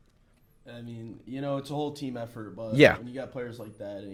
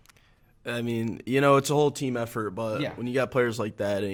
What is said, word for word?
I mean, you know, it's a whole team effort, but yeah. when you got players like that,